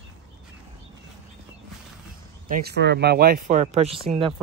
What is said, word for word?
Thanks for my wife for purchasing them for